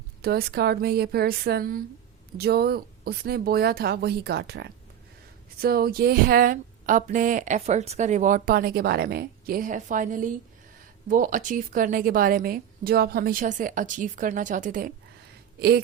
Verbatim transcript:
तो इस कार्ड में ये पर्सन जो उसने बोया था वही काट रहा है। सो so, ये है अपने एफर्ट्स का रिवॉर्ड पाने के बारे में, ये है फाइनली वो अचीव करने के बारे में जो आप हमेशा से अचीव करना चाहते थे। एक